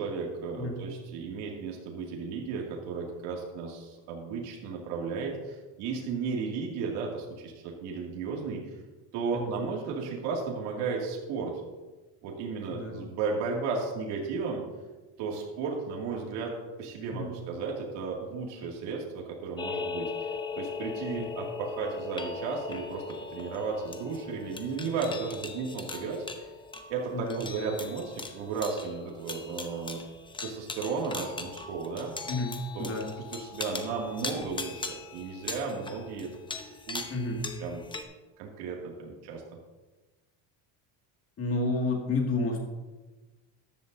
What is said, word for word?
человек, э, то есть имеет место быть религия, которая как раз таки нас обычно направляет. Если не религия, да, то в случае, если человек не религиозный, то, на мой взгляд, очень классно помогает спорт. Вот именно с- Да. бо- борьба с негативом, то спорт, на мой взгляд, по себе могу сказать, это лучшее средство, которое может быть. То есть прийти отпахать в зале час или просто потренироваться с грушей, или не, не важно, даже в бадминтон поиграть, это такой Да. заряд эмоций, выбрасывание вот этого э, тестостерона нашего мужского, да, Мгм. то ты Да. чувствуешь себя намного лучше. И не зря многие это практикуют Мгм. прям конкретно, прям часто. Ну, вот не думаю,